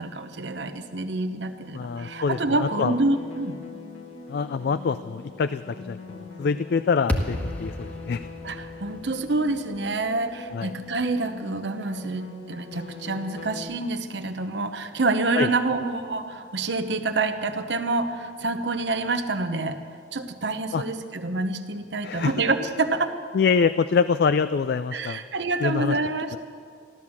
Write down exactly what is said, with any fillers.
あるかもしれないですね、理由になってるのは。まあ、そうあとですね。なんか運動あとはうん。ああ、もうあとはそのいっかげつだけじゃなくて、もう続いてくれたら成功って言えそうですね。ほんとそうですね。はい。なんか快楽を我慢するってめちゃくちゃ難しいんですけれども、今日は色はい。々な方法を教えていただいて、とても参考になりましたので、ちょっと大変そうあ。ですけど、真似してみたいと思いました。いえいえ、こちらこそありがとうございました。ありがとうごいろんな話を聞けざいまして